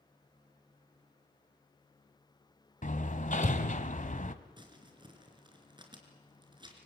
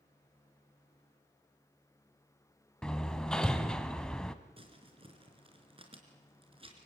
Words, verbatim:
(no speech)